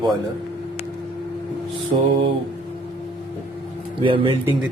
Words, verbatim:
boiler. So we are melting the